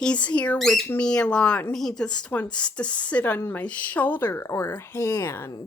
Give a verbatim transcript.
He's here with me a lot, and he just wants to sit on my shoulder or hand.